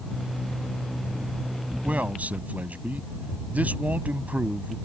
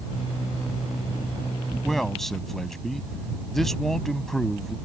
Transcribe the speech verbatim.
"Well," said Fledgeby, "this won't improve